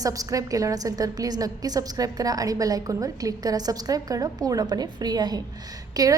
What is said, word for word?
Subscribe केलं नसेल तर प्लीज नक्की सबस्क्राईब करा आणि बेल आयकॉनवर क्लिक करा। सबस्क्राईब करणं पूर्णपणे फ्री आहे। केळं